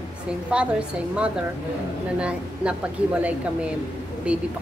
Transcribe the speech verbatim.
Same father, same mother, na, na napaghiwalay kami, baby pa